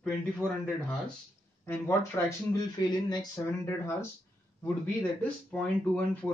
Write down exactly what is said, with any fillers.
twenty-four hundred hours, and what fraction will fail in next seven hundred hours would be, that is zero point two one four